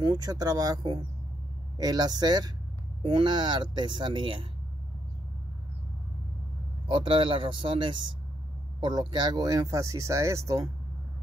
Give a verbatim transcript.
mucho trabajo el hacer una artesanía. Otra de las razones por lo que hago énfasis a esto